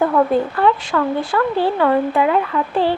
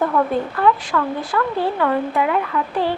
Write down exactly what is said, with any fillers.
হবে। আর সঙ্গে সঙ্গে নয়নতারার হাতে